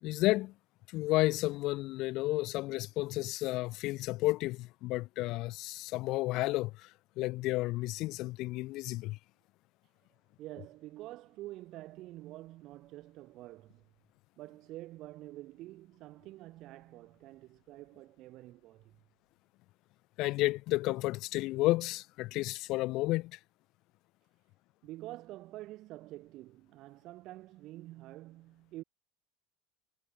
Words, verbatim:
Is that why someone, you know, some responses uh, feel supportive but uh, somehow hollow, like they are missing something invisible? Yes, because true empathy involves not just the words, but shared vulnerability, something a chatbot can describe but never embody. And yet the comfort still works, at least for a moment. Because comfort is subjective, and sometimes being heard,